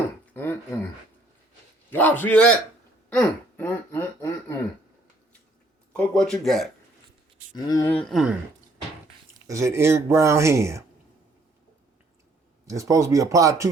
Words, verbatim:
mm, mm. Y'all see that? Mm, mm, mm, mm, mm. Cook, what you got? Mm-mm. It's an Eric Brown hand. It's supposed to be a pot two.